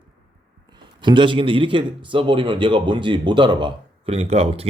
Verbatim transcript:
분자식인데 이렇게 써버리면 얘가 뭔지 못 알아봐. 그러니까 어떻게